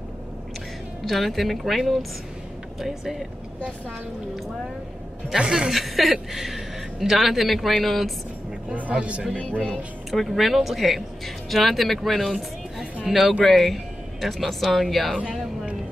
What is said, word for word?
Jonathan McReynolds. What is it? That's not even a word. That's his Jonathan McReynolds. McReynolds. I just say McReynolds. McReynolds? Okay. Jonathan McReynolds. No Gray. That's my song, y'all.